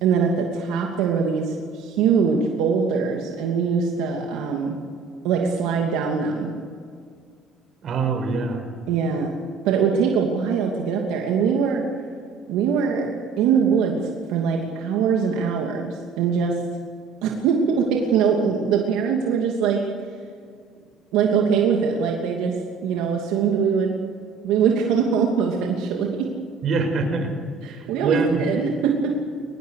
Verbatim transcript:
And then at the top, there were these huge boulders, and we used to um, like slide down them. Oh, yeah. Yeah, but it would take a while to get up there, and we were we were in the woods for like hours and hours, and just like no, the parents were just like like okay with it, like they just you know assumed we would we would come home eventually. Yeah. We always Yeah. did.